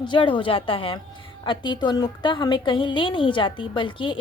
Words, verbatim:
जड़ हो जाता है। अतीतोन्मुखता हमें कहीं ले नहीं जाती, बल्कि